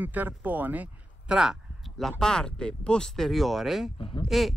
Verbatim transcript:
interpone tra la parte posteriore uh-huh. e